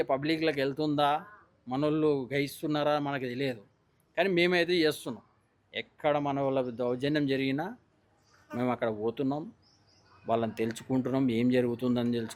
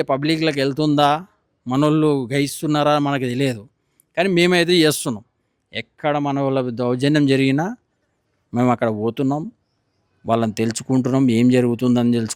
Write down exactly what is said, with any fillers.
పబ్లిక్లోకి వెళ్తుందా, మనోళ్ళు గ్రహిస్తున్నారా మనకు తెలియదు, కానీ మేమైతే చేస్తున్నాం. ఎక్కడ మన వాళ్ళ దౌర్జన్యం జరిగినా మేము అక్కడ పోతున్నాం, వాళ్ళని తెలుసుకుంటున్నాం, ఏం జరుగుతుందని తెలుసు